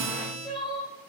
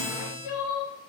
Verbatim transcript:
(no speech)